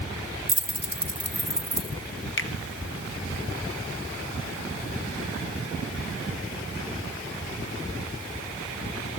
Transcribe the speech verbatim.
(no speech)